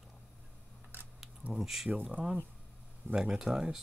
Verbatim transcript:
One shield on, magnetized.